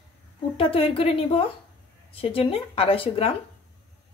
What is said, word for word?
পুরটা তৈরি করে নিব। সেজন্য আড়াইশো গ্রাম